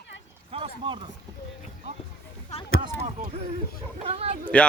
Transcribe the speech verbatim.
Karasmarda. Karasmarda oldu. Ya